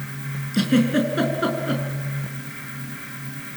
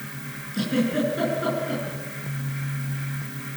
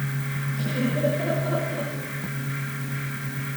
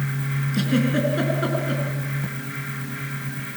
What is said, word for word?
(no speech)